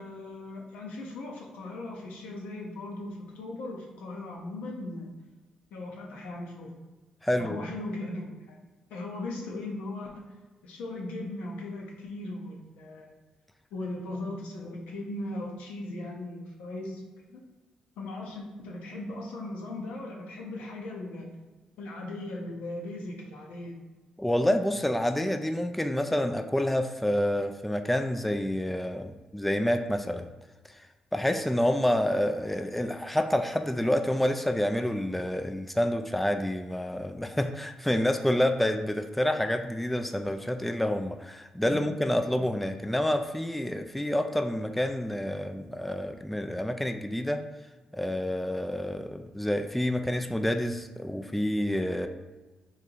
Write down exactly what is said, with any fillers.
آه، يعني في فروع في القاهرة، في الشيخ زايد برضه، في أكتوبر، وفي القاهرة عموما. هو فتح يعني فروع. هو حلو. حلو جدا يعني. هو بيست إيه إن هو شغل الجبنة وكده كتير، وال- والبطاطس اللي بالجبنة والتشيز يعني فرايز وكده. فما اعرفش انت بتحب اصلا النظام ده، ولا بتحب الحاجة ال- العادية البيزك العادية؟ والله بص، العادية دي ممكن مثلا أكلها في في مكان زي زي ماك مثلا. بحس إن هما ال- حتى لحد دلوقتي هما لسه بيعملوا ال- الساندوتش عادي. ما الناس كلها بقت بتخترع حاجات جديدة في السندوتشات إلا هما. ده اللي ممكن أطلبه هناك. إنما في في أكتر من مكان، آه، آه، من الأماكن الجديدة، آه، زي في مكان اسمه داديز، وفي